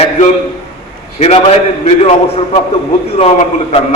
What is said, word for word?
একজন সেনাবাহিনীর মেজর অবসরপ্রাপ্ত মতিউর রহমান বলে তার